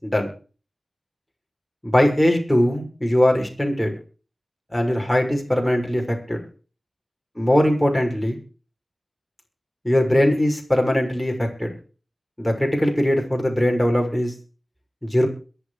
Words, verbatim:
Done. By age two, you are stunted and your height is permanently affected. More importantly, your brain is permanently affected. The critical period for the brain developed is zero,